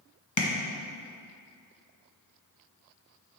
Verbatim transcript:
(no speech)